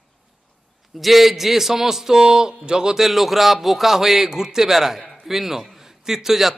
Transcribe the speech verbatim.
যে যে সমস্ত জগতের লোকরা বোকা হয়ে ঘুরতে বেড়ায় বিভিন্ন তীর্থযাত্রা